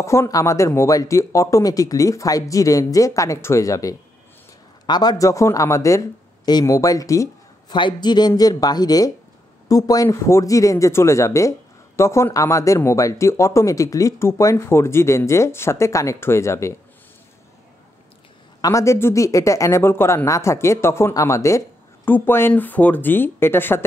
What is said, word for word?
তখন আমাদের মোবাইলটি অটোমেটিকলি ফাইভ জি রেঞ্জে কানেক্ট হয়ে যাবে। আবার যখন আমাদের এই মোবাইলটি ফাইভ জি রেঞ্জের বাহিরে টু পয়েন্ট ফোর জি রেঞ্জে চলে যাবে, তখন আমাদের মোবাইলটি automatically two point four G রেঞ্জের সাথে কানেক্ট হয়ে যাবে। আমাদের যদি এটা এনেবল করা না থাকে তখন আমাদের টু পয়েন্ট ফোর জি এটার সাথে